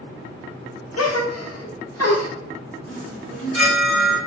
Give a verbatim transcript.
(no speech)